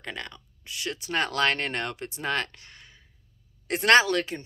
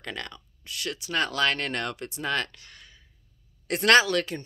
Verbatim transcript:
working out. Shit's not lining up. It's not, it's not looking